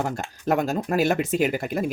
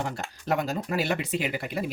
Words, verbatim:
ಲವಂಗ ಲವಂಗನು ನಾನು ಎಲ್ಲ ಬಿಡಿಸಿ ಹೇಳಬೇಕಾಗಿಲ್ಲ.